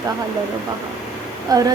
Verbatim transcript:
Rahaları baha.